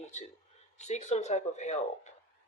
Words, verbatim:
to. Seek some type of help.